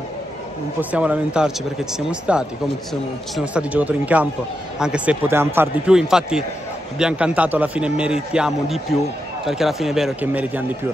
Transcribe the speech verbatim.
non possiamo lamentarci perché ci siamo stati, come ci sono, ci sono stati giocatori in campo, anche se potevamo far di più. Infatti abbiamo cantato alla fine meritiamo di più, perché alla fine è vero che meritiamo di più.